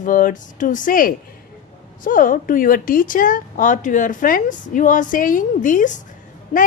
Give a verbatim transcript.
words to say. So, to your teacher or to your friends, you are saying these